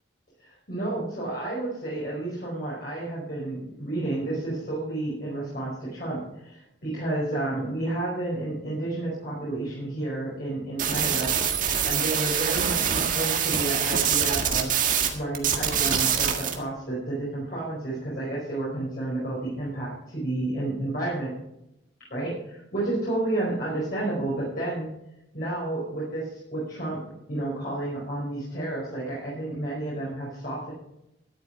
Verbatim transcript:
No, so I would say, at least from what I have been reading, this is solely in response to Trump because um, we have an, an indigenous population here in, in Canada, and they are very much opposed to the idea of running pipelines a- across the, the different provinces because I guess they were concerned about the impact to the en- environment, right? Which is totally un- understandable. But then now with this, with Trump, you know, calling on these tariffs, like I, I think many of them have softened